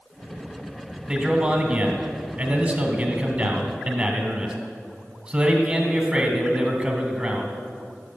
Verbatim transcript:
They drove on again, and then the snow began to come down, and that intermitted. So that he began to be afraid they would never cover the ground.